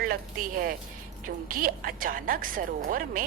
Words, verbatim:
लगती है क्योंकि अचानक सरोवर में